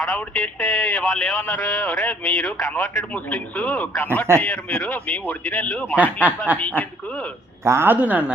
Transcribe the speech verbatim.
హడావుడి చేస్తే వాళ్ళు ఏమన్నారు, ఒరే మీరు కన్వర్టెడ్ ముస్లిమ్స్, కన్వర్ట్ అయ్యారు మీరు, మీ ఒరిజినల్ మాట్లాడతారు మీకెందుకు కాదు నాన్న.